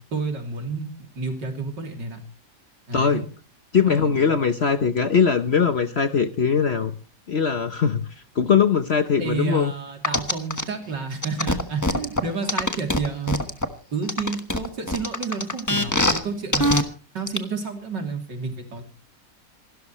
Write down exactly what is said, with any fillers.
tôi là muốn níu kéo cái mối quan hệ này lại. Tôi Đấy. chứ mày không nghĩ là mày sai thiệt á, ý là nếu mà mày sai thiệt thì như thế nào, ý là cũng có lúc mình sai thiệt mà Thì đúng không? ờ, tao không chắc là nếu mà sai thiệt thì ờ, ừ thì câu chuyện xin lỗi bây giờ nó không chỉ là câu chuyện là tao xin lỗi cho xong nữa, mà là phải mình phải tỏ